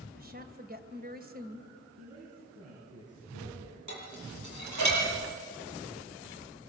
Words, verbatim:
I shan't forget them very soon.